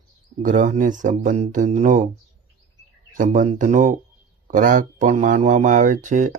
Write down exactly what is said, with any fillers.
ગ્રહને સંબંધનો સંબંધનો ગ્રાહક પણ માનવામાં આવે છે